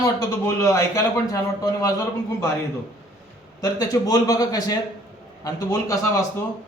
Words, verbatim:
वाटतो तो बोल, ऐकायला पण छान वाटतो आणि वाजवायला पण खूप भारी येतो. तर त्याचे बोल बघा कसे आहेत आणि तो बोल कसा वाजतो.